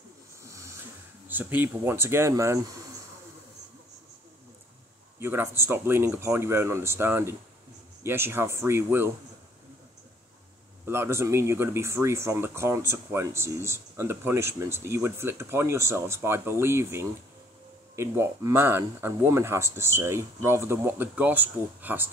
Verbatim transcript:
So people, once again, man, you're going to have to stop leaning upon your own understanding. Yes, you have free will, but that doesn't mean you're going to be free from the consequences and the punishments that you inflict upon yourselves by believing in what man and woman has to say rather than what the gospel has to say.